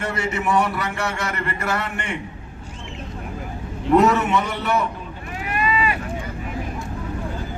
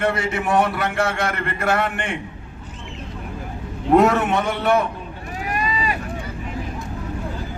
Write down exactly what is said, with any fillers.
వీటి మోహన్ రంగా గారి విగ్రహాన్ని ఊరు మొదల్లో